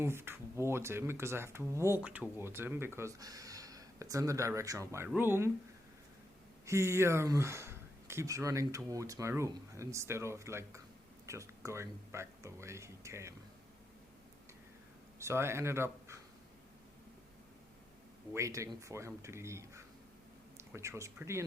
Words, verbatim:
move towards him, because I have to walk towards him, because it's in the direction of my room, he um, keeps running towards my room instead of like just going back the way he came. So I ended up waiting for him to leave, which was pretty